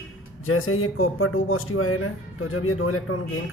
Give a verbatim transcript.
जैसे ये copper two positive ion है, तो जब ये दो इलेक्ट्रॉन गेन